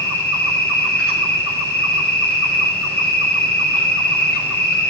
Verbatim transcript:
(no speech)